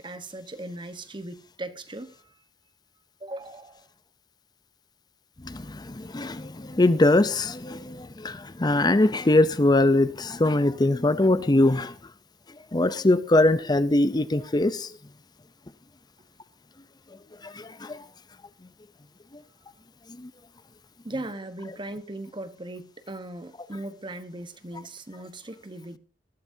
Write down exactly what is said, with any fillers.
has such a nice chewy texture. It does, uh, and it pairs well with so many things. What about you? What's your current healthy eating phase? Yeah, I have been trying to incorporate uh, more plant based meals, not strictly vegan.